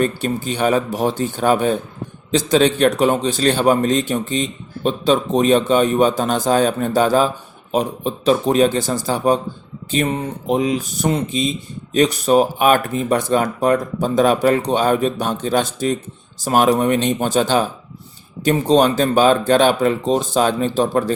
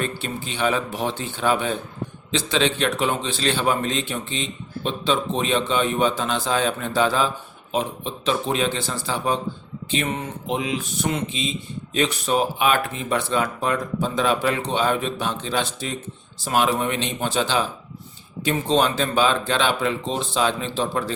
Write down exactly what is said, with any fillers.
किम की हालत बहुत ही ख़राब है। इस तरह की अटकलों को इसलिए हवा मिली क्योंकि उत्तर कोरिया का युवा तानाशाह अपने दादा और उत्तर कोरिया के संस्थापक किम इल सुंग की एक सौ आठवीं वर्षगांठ पर पंद्रह अप्रैल को आयोजित वहाँ के राष्ट्रीय समारोह में भी नहीं पहुँचा था। किम को अंतिम बार ग्यारह अप्रैल को सार्वजनिक तौर पर